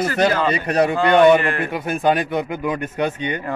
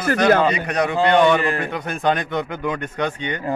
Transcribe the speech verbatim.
Sir एक हजार रुपये और अपनी तरफ से इंसानी तौर पे दोनों डिस्कस किए।